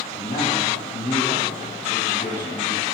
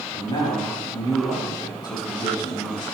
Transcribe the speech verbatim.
Now,